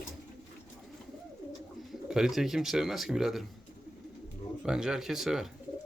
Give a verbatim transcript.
Kaliteyi kim sevmez ki biraderim? Bence herkes sever.